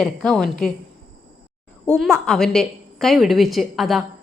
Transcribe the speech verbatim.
തിരക്കാം ഓൻക്ക്. ഉമ്മ അവൻ്റെ കൈ വിടുവിച്ച് അതാ